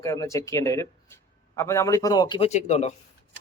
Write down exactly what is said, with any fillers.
ഒക്കെ ഒന്ന് ചെക്ക് ചെയ്യേണ്ടി വരും. അപ്പോൾ നമ്മളിപ്പോൾ നോക്കിയപ്പോൾ ചെക്ക് ഇതുണ്ടോ